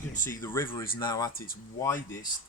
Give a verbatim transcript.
You can see the river is now at its widest